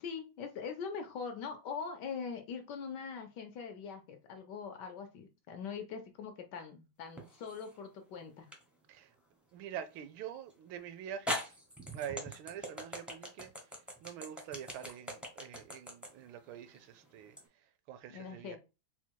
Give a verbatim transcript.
Sí, es, es lo mejor, ¿no? O eh, ir con una agencia de viajes, algo, algo así. O sea, no irte así como que tan, tan solo por tu cuenta. Mira, que yo de mis viajes eh, nacionales, al menos yo aprendí que no me gusta viajar en, eh, en, en lo que dices, este, con En agencias de aje- viaje.